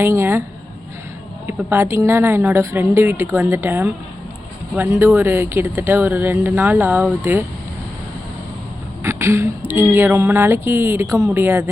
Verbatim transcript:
ஏங்க இப்போ பார்த்தீங்கன்னா நான் என்னோடய ஃப்ரெண்டு வீட்டுக்கு வந்துட்டேன். வந்து ஒரு கிட்டத்தட்ட ஒரு ரெண்டு நாள் ஆகுது. இங்கே ரொம்ப நாளைக்கு இருக்க முடியாது.